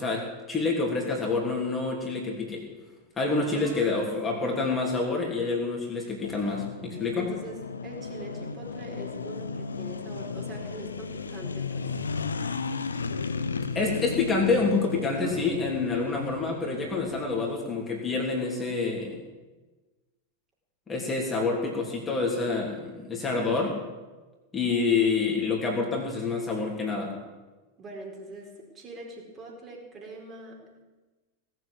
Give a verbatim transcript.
sea, chile que ofrezca sabor, no, no chile que pique. Hay algunos chiles que aportan más sabor y hay algunos chiles que pican más. ¿Me explico? Entonces, el chile chipotle es uno que tiene sabor, o sea, que no es tan picante, pues. Es, es picante, un poco picante, sí, en alguna forma, pero ya cuando están adobados como que pierden ese... ese sabor picosito, ese, ese ardor, y lo que aportan pues es más sabor que nada. Bueno, entonces chile chipotle, crema,